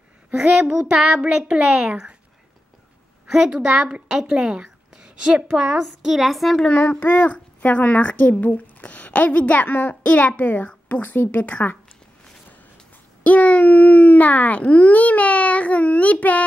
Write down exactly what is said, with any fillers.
Redoutable éclair. Redoutable éclair. Je pense qu'il a simplement peur, fait remarquer Bo. Évidemment, il a peur, poursuit Petra. Il n'a ni mère ni père.